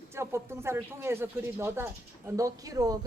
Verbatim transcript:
저 법등산을 통해서 그리 넣다 넣기로